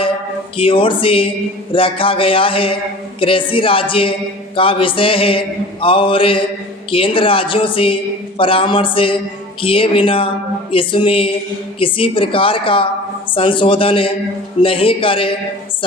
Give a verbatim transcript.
की ओर से रखा गया है। कृषि राज्य का विषय है और केंद्र राज्यों से परामर्श किए बिना इसमें किसी प्रकार का संशोधन नहीं कर